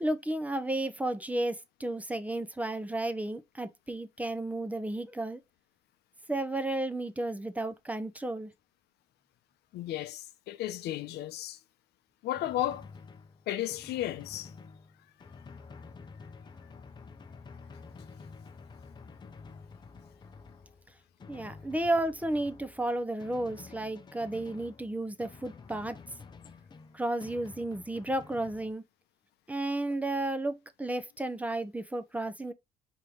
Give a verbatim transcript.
Looking away for just two seconds while driving at speed can move the vehicle several meters without control. Yes, it is dangerous. What about pedestrians? Yeah, they also need to follow the rules, like uh, they need to use the footpaths, cross using zebra crossing, and uh, look left and right before crossing.